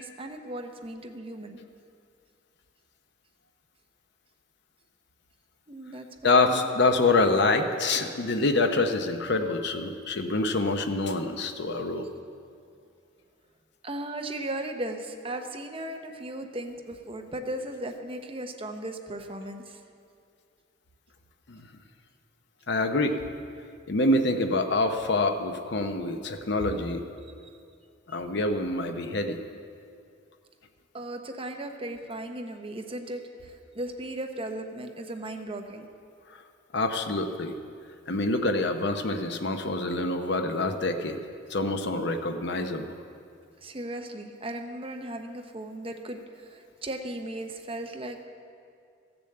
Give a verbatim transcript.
and it what it's mean to be human. That's what I That's that's what I liked. The lead actress is incredible too. She brings so much nuance to her role. uh, she really does. I've seen her in a few things before, but this is definitely her strongest performance. I agree. It made me think about how far we've come with technology and where we might be heading. Uh, it's a kind of terrifying in a way, isn't it? The speed of development is a mind-boggling. Absolutely. I mean, look at the advancements in smartphones alone over the last decade. It's almost unrecognizable. Seriously, I remember having a phone that could check emails, felt like